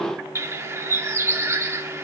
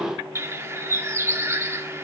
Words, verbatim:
(no speech)